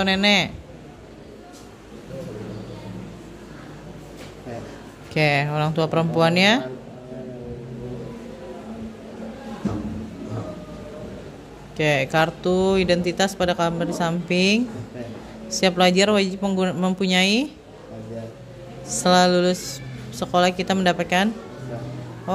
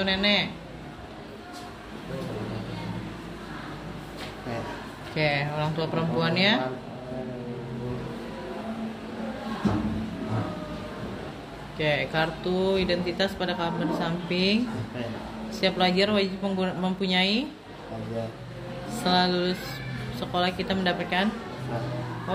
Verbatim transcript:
nenek. Oke, orang tua perempuannya. Oke, kartu identitas pada kamar di samping. Setiap pelajar wajib mempunyai. Setelah lulus sekolah kita mendapatkan